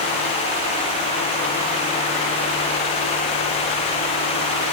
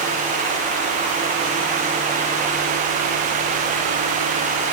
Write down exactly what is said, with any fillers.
(no speech)